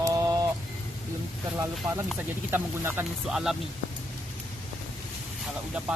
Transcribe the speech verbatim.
Oh, belum terlalu parah, bisa jadi kita menggunakan musuh alami. Kalau udah